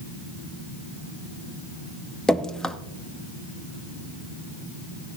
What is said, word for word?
(no speech)